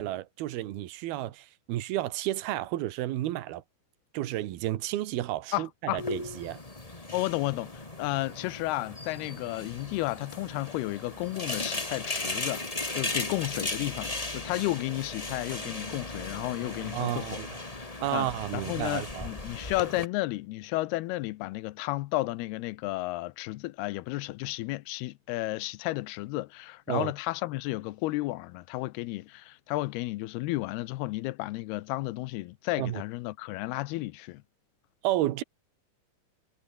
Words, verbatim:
了，就是你需要你需要切菜，或者是你买了就是已经清洗好蔬啊啊，菜的这些。哦，我懂我懂。呃，其实啊，在那个营地啊，它通常会有一个公共的洗菜池子，就是给供水的地方，就它又给你洗菜，又给你供水，然后又给你上厕所。啊啊，啊，然后呢，明白了。你你需要在那里，你需要在那里把那个汤倒到那个那个池子啊、也不是池，就洗面洗呃洗菜的池子，然后呢，嗯它上面是有个过滤网的，它会给你，它会给你就是滤完了之后，你得把那个脏的东西再给它嗯，扔到可燃垃圾里去。哦，这